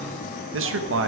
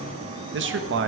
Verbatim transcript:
This reply